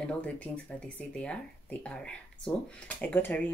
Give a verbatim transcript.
and all the things that they say they are, they are. So I got a really